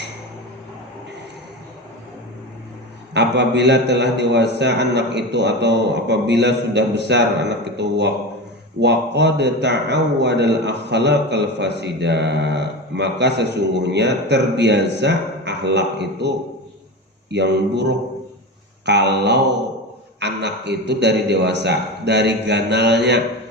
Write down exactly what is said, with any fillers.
Apabila telah dewasa anak itu atau apabila sudah besar anak itu, wa qad ta'awwadal akhlaqal fasida, maka sesungguhnya terbiasa akhlak itu yang buruk. Kalau anak itu dari dewasa, dari ganalnya